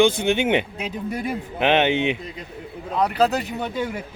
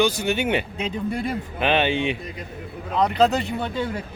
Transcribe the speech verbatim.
Olsun dedin mi? Dedim dedim. Ha iyi. Arkadaşıma devrettim.